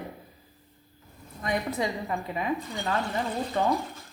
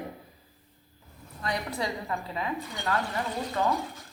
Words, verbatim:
நான் எப்படி செய்யறதுன்னு காமிக்கிறேன். இது நாலு மணி நேரம் ஊற்றும்.